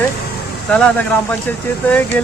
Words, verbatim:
चला आता ग्रामपंचायतीत गेले